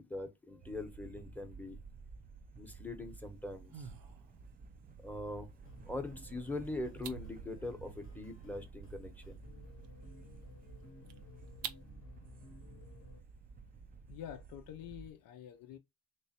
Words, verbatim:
that interior feeling can be misleading sometimes, uh, or it's usually a true indicator of a deep lasting connection. Yeah, totally. I agree.